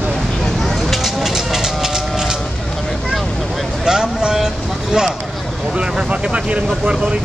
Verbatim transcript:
Kamran dua. Mobil M V K kita kirim ke Puerto Rico.